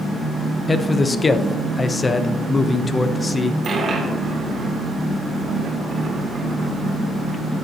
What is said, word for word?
Head for the skiff, I said, moving toward the sea.